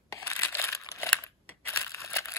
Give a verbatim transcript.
(no speech)